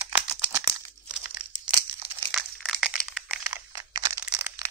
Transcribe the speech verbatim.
(no speech)